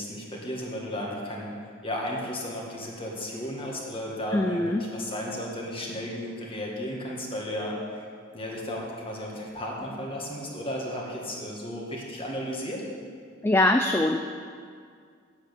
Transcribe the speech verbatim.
es nicht bei dir sind, weil du da einfach keinen, ja, Einfluss dann auf die Situation hast oder da, wenn Mhm. wirklich was sein sollte, nicht schnell genug reagieren kannst, weil du ja, ja, dich da auch quasi auf den Partner verlassen musst, oder? Also, habe ich jetzt, äh, so richtig analysiert? Ja, schon.